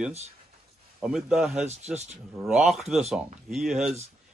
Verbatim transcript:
Amit Da has just rocked the song. He has